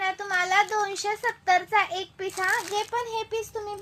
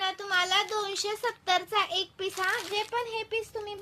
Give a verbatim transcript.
तुम्हाला दोनशे सत्तर चा एक पीस हा. जे पण हे पीस तुम्ही